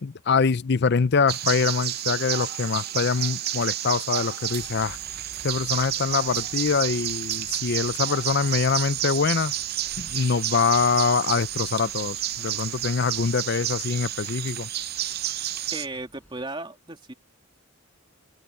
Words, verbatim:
a dis- diferente a Spider-Man, sea que de los que más te hayan molestado, o sea, de los que tú dices, ah, ese personaje está en la partida y si él, esa persona es medianamente buena, nos va a destrozar a todos. De pronto tengas algún D P S así en específico. Eh, te podría decir